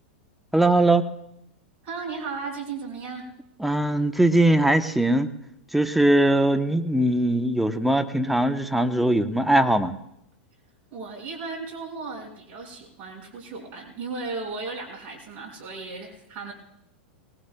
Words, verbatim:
h e l l o h e l l o 啊，你好啊，最近怎么样？嗯，最近还行，就是你你有什么平常日常的时候有什么爱好吗？我一般周末比较喜欢出去玩，因为我有两个孩子嘛，所以他们